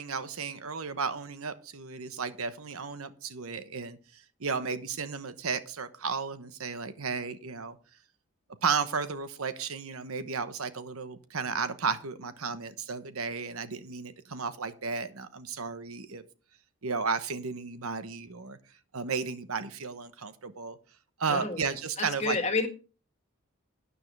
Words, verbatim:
I was saying earlier about owning up to it, it's like definitely own up to it and, you know, maybe send them a text or call them and say like, "Hey, you know, upon further reflection, you know, maybe I was like a little kind of out of pocket with my comments the other day and I didn't mean it to come off like that. And I- I'm sorry if, you know, I offended anybody or uh, made anybody feel uncomfortable." Um, yeah, Totally. just kind That's of like, good. I mean